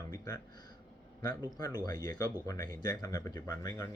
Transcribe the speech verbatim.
วิทย์นะนักรุกพระหลวงไหเย่ก็บุคคลใดเห็นแจ้งทำในปัจจุบันไม่งอน